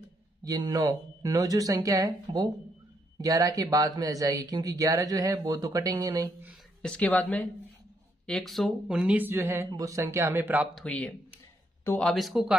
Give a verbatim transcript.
ये नौ नौ जो संख्या है वो ग्यारह के बाद में आ जाएगी, क्योंकि ग्यारह जो है वो तो कटेंगे नहीं। इसके बाद में एक सौ उन्नीस जो है वो संख्या हमें प्राप्त हुई है। तो अब इसको